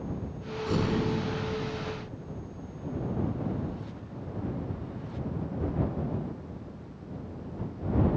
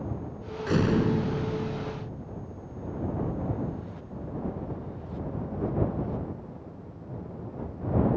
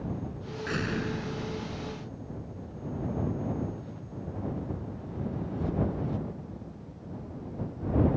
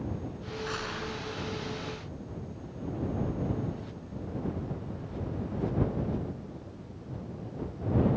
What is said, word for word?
(no speech)